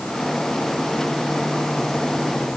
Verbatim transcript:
(no speech)